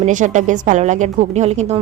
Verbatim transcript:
কম্বিনেশনটা বেশ ভালো লাগে। আর ঘুগনি হলে কিন্তু